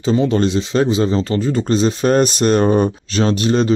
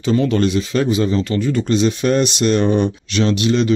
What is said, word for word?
Exactement, dans les effets que vous avez entendus. Donc les effets, c'est euh, j'ai un delay de